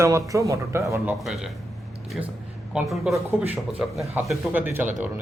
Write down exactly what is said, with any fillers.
মাত্র মোটরটা আবার লক হয়ে যায়। ঠিক আছে, কন্ট্রোল করা খুবই সহজ, আপনি হাতের টোকা দিয়ে চালাতে পারবেন।